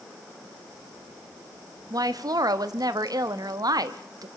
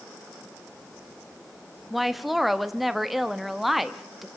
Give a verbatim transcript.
Why, Flora was never ill in her life.